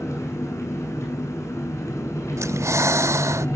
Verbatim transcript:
(no speech)